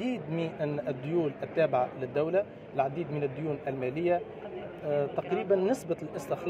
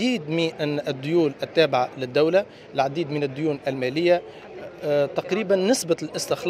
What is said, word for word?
العديد من الديون التابعة للدولة، العديد من الديون المالية، تقريبا نسبة الاستخلاص